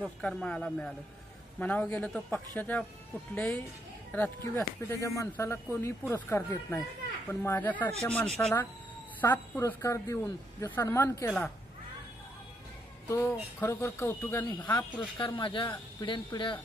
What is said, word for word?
पुरस्कार मला मिळाला. म्हणावं गेलं तर पक्षाच्या कुठल्याही राजकीय व्यासपीठाच्या माणसाला कोणी पुरस्कार देत नाही, पण माझ्यासारख्या माणसाला सात पुरस्कार देऊन जो सन्मान केला तो खरोखर कौतुक. आणि हा पुरस्कार माझ्या पिढ्यानपिढ्या